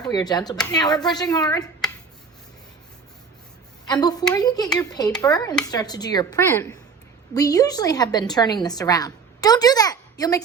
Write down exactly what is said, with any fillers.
We are gentle, but now we're pushing hard. And before you get your paper and start to do your print, we usually have been turning this around. Don't do that. You'll make